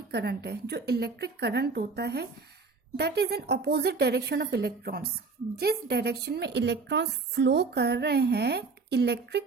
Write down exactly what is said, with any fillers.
Current है। जो electric current होता है that is in opposite direction of electrons. जिस डायरेक्शन में इलेक्ट्रॉन्स फ्लो कर रहे हैं, इलेक्ट्रिक